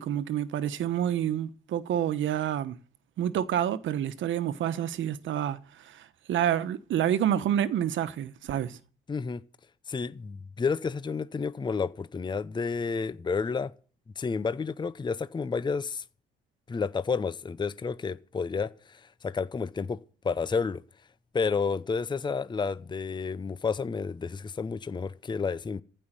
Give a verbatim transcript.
como que me pareció muy, un poco ya muy tocado, pero la historia de Mufasa sí estaba, la, la vi con mejor me- mensaje, ¿sabes? Ujú. Sí, vieras que esa yo no he tenido como la oportunidad de verla. Sin embargo, yo creo que ya está como en varias plataformas, entonces creo que podría sacar como el tiempo para hacerlo. Pero entonces esa, la de Mufasa, me decís que está mucho mejor que la de Simba.